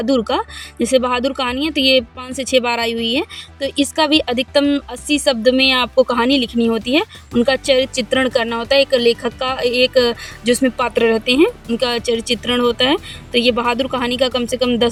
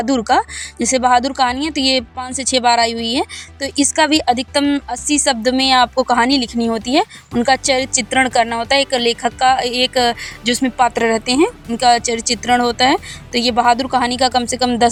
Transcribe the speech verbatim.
बहादुर का, जैसे बहादुर कहानी है तो ये पाँच से छः बार आई हुई है, तो इसका भी अधिकतम अस्सी शब्द में आपको कहानी लिखनी होती है, उनका चरित्र चित्रण करना होता है। एक लेखक का एक जो इसमें पात्र रहते हैं उनका चरित्र चित्रण होता है। तो ये बहादुर कहानी का कम से कम दस